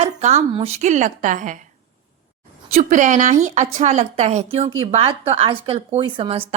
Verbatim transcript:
हर काम मुश्किल लगता है, चुप रहना ही अच्छा लगता है, क्योंकि बात तो आजकल कोई समझता